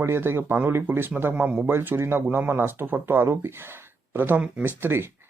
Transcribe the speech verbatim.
મળી હતી કે પાનોલી પોલીસ મથકમાં મોબાઈલ ચોરીના ગુનામાં નાસ્તો ફરતો આરોપી પ્રથમ મિસ્ત્રી